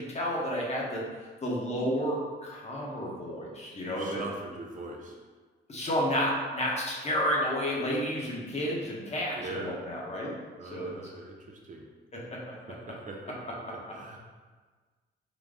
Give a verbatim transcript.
tell that I had the the lower, calmer voice, you You know, that softened your voice. so I'm not not scaring away ladies and kids and cats and Yeah. whatnot, right? Oh, So that's, uh, interesting.